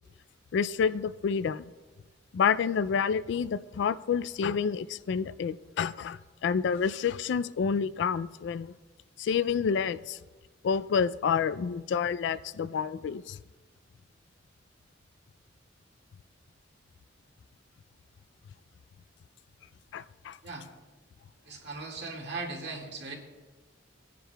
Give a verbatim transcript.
restrict the freedom. But in the reality, the thoughtful saving expand it, and the restrictions only comes when saving lacks purpose or joy lacks the boundaries. Yeah, this conversation we had is a, it's very